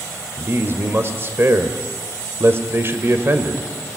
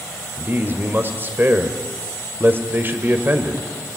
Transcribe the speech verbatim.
These we must spare, lest they should be offended.